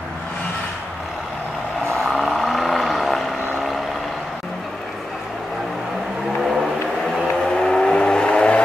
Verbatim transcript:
(no speech)